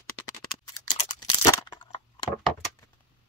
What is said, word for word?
(no speech)